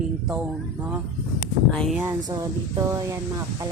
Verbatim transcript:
Yung tone, no? Ayan, so dito, ayan mga kapala.